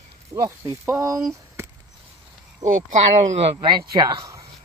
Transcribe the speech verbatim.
Lost my phone. Oh, part of the adventure.